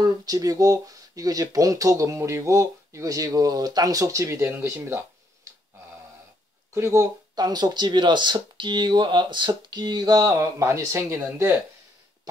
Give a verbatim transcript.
집이고 이것이 봉토 건물이고 이것이 그 땅속 집이 되는 것입니다. 아, 그리고 땅속 집이라 습기가 습기가 많이 생기는데